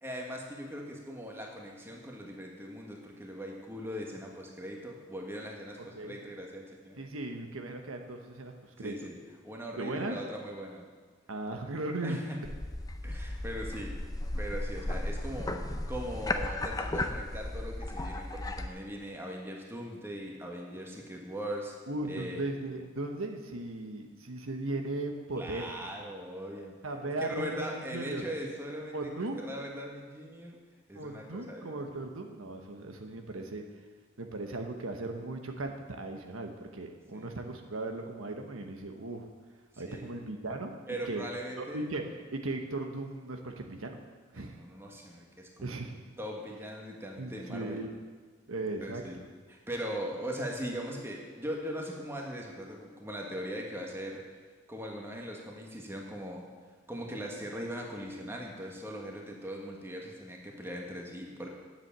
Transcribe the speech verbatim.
Eh, además que yo creo que es como la conexión con los diferentes mundos, porque luego hay culo de escena postcrédito, volvieron las escenas postcrédito, gracias al señor. Sí, sí, que bueno que hay dos escenas postcrédito. Sí, sí, una horrible y la otra muy buena. Ah, pero sí, pero sí, o sea, es como, como conectar todo lo que se viene, porque también viene Avengers Doomsday, Avengers Secret Wars. Uh, eh, Doomsday sí, sí se viene poder. Claro, obvio. A ver, es que Roberta, el hecho de solamente encontrar la verdad de Ingenio es una cosa. ¿Como Doctor Doom? No, eso, eso sí me parece, me parece algo que va a ser muy chocante adicional, porque uno está acostumbrado a verlo como Iron Man y dice, uff. Ahorita sí. Como el villano, pero que, probablemente... y, que, y que Victor Doom no es cualquier villano. No, no, no, sino que es como todo villano literalmente de Marvel. Sí, eh, pero, sí. Pero, o sea, sí, digamos que yo, yo no sé cómo hacen eso, como la teoría de que va a ser, como alguna vez en los cómics hicieron como, como que las tierras iban a colisionar, entonces todos los héroes de todos los multiversos tenían que pelear entre sí por